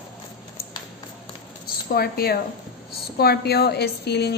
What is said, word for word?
Scorpio. Scorpio is feeling